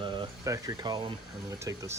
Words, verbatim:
uh, factory column. I'm going to take this